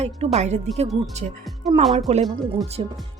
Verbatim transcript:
একটু বাইরের দিকে ঘুরছে, মামার কোলে ঘুরছে।